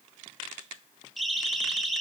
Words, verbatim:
(no speech)